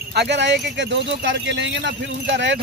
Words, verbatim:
अगर एक एक दो दो करके लेंगे ना फिर उनका रेट